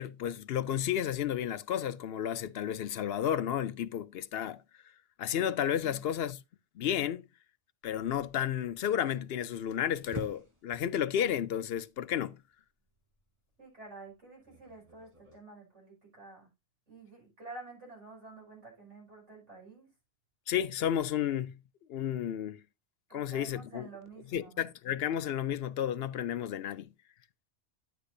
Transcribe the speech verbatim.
pues lo consigues haciendo bien las cosas, como lo hace tal vez El Salvador, ¿no? El tipo que está haciendo tal vez las cosas bien, pero no tan, seguramente tiene sus lunares, pero la gente lo quiere, entonces, ¿por qué no? Sí, caray, qué difícil es todo este tema de política. Y claramente nos vamos dando cuenta que no importa el país, Sí, somos un, un, ¿cómo se dice? recaemos en lo Sí, mismo. exacto, recaemos en lo mismo todos, no aprendemos de nadie.